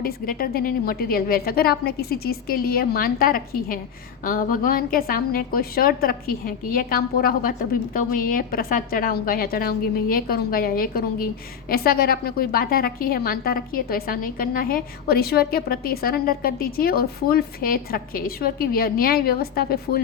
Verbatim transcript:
Is greater than any material wealth. अगर आपने किसी चीज़ के लिए मानता रखी है, भगवान के सामने कोई शर्त रखी है कि ये काम पूरा होगा तभी तो मैं ये प्रसाद चढ़ाऊँगा या चढ़ाऊँगी, मैं ये करूँगा या ये करूँगी, ऐसा अगर आपने कोई बाधा रखी है, मानता रखी है, तो ऐसा नहीं करना है और ईश्वर के प्रति सरेंडर कर दीजिए और फुल फेथ रखें। ईश्वर की न्याय व्यवस्था पे फुल